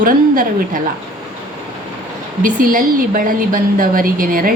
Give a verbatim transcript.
ಪುರಂದರ ವಿಠಲ. ಬಿಸಿಲಲ್ಲಿ ಬಳಲಿ ಬಂದವರಿಗೆ ನೆರಳು